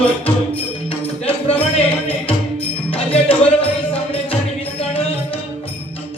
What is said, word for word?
त्याचप्रमाणे माझ्या डबलवारी सामन्याच्या निमित्तानं